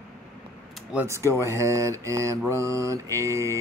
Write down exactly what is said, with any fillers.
let's go ahead and run a